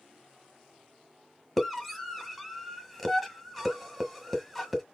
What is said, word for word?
(no speech)